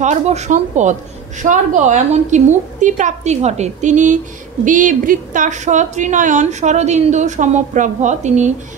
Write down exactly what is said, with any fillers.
সর্বসম্পদ স্বর্গ এমনকি মুক্তি প্রাপ্তি ঘটে। তিনি বিবৃত্তাস্য ত্রিনয়ন শরদিন্দু সমপ্রভ, তিনি